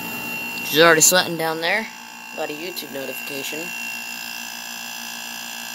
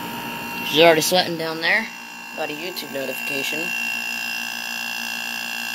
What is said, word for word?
She's already sweating down there. Got a YouTube notification.